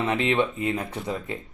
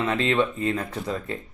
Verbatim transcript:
ನಡೆಯುವ ಈ ನಕ್ಷತ್ರಕ್ಕೆ